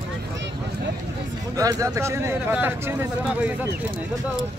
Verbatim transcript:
Ver zaten kişini, katak kişini, sen bu yüzden kişini.